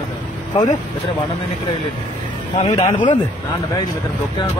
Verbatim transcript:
කවුද? මෙතන වණමෙන් එක්කලා ඉන්නේ. ආ මේක දාන්න පුළුවන්ද? දාන්න බෑ ඉතින් මෙතන ඩොක්ටර්